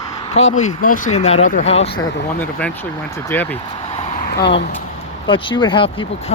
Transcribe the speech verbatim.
Probably mostly in that other house there, the one that eventually went to Debbie. Um, but she would have people come